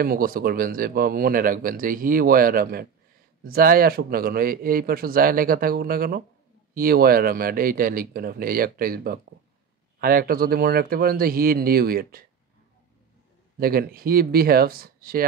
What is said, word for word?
মুখস্থ করবেন যে মনে রাখবেন যে হি ওয়ার আ ম্যাড, যাই আসুক না কেন এই পাশে যাই লেখা থাকুক না কেন হি ওয়ার আ ম্যাড এইটাই লিখবেন আপনি, এই একটাই বাক্য। আর একটা যদি মনে রাখতে পারেন যে হি নিউ ইট, দেখেন হি বিহেভস সে